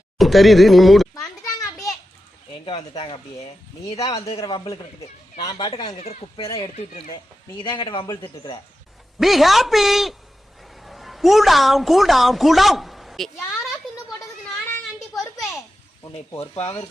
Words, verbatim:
தெரியுது நீ மூடு. வந்துட்டாங்க அப்படியே. எங்க வந்துட்டாங்க அப்படியே? நீ தான் வந்திருக்கிற வம்பிழுக்கிறதுக்கு. நான் பாட்டுக்கு அங்க இருக்கிற குப்பையெல்லாம் எடுத்துட்டு இருந்தேன். நீ தான் கிட்ட வம்பிழுத்துட்டு இருக்கிற. Be happy. Cool down, cool down, cool down. யாரா தின்னு போட்டதுக்கு நானா ஆண்டி பொறுப்பே? உன்னை பொறுப்பாவே